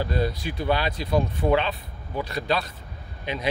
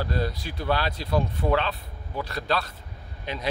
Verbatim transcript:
De situatie van vooraf wordt gedacht en